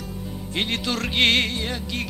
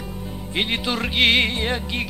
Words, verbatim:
η λειτουργία και η